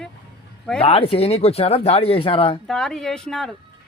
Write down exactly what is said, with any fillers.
దాడి చేయనీకి వచ్చినారా దాడి చేసినారా? దాడి చేసినారు.